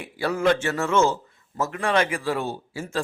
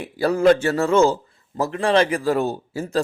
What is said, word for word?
ಎಲ್ಲ ಜನರು ಮಗ್ನರಾಗಿದ್ದರು. ಇಂಥ